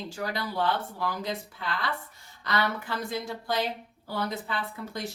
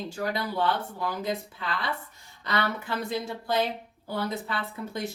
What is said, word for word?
Jordan loves longest pass um, comes into play, longest pass completion.